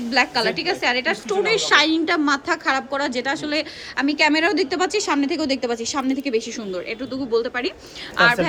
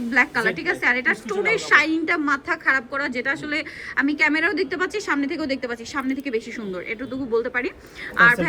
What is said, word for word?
Black colour, ঠিক আছে। আর এটা স্টোনের শাইনিংটা মাথা খারাপ করা, যেটা আসলে আমি ক্যামেরাও দেখতে পাচ্ছি, সামনে থেকেও দেখতে পাচ্ছি, সামনে থেকে বেশি সুন্দর, এটুকু বলতে পারি। আর